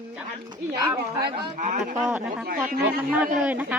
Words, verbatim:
แล้วก็นะคะทอดง่ายมากๆเลยนะคะ